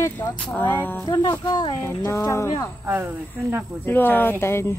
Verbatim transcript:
ờ nó tên